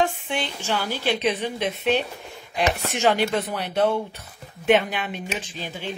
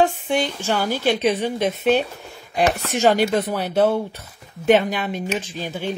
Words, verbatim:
c'est, j'en ai quelques-unes de fait. Euh, si j'en ai besoin d'autres, dernière minute, je viendrai